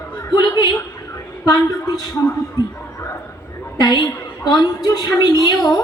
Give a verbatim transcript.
হলোকে পাণ্ডবদের সম্পত্তি, তাই পঞ্চস্বামী নিয়েও